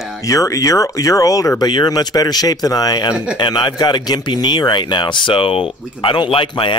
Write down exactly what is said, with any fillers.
You're you're you're older, but you're in much better shape than I, and and I've got a gimpy knee right now, so I don't like my